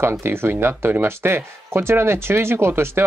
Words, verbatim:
間っていう風になっておりまして、こちらね、注意事項としては